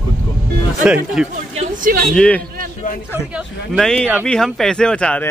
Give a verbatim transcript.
खुद को। Thank you. ये नहीं, अभी हम पैसे बचा रहे हैं।